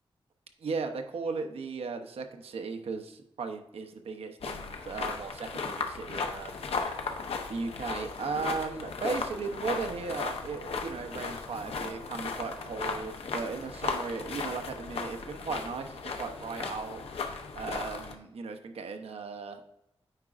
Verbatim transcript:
Yeah, they call it the uh, the second city because probably is the biggest, uh, or second biggest city in uh, the U K. Um, basically, the weather here, it, you know, it rains quite a bit, it can be quite cold, but in the summer, it, you know, like at the minute, it's been quite nice, it's been quite bright out. Um, you know, it's been getting uh,